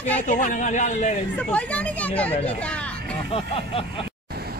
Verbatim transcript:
别走完了，俺俩来了。是我让你家来的。